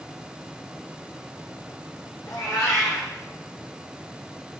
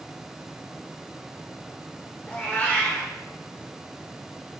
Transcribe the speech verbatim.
(no speech)